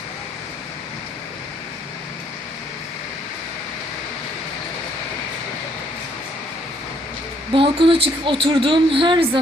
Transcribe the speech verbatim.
Balkona çıkıp oturduğum her zaman